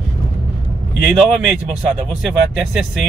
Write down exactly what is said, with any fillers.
E aí novamente, moçada, você vai até sessenta.